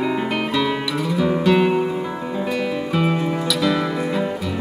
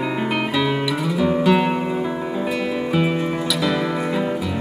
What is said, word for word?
(no speech)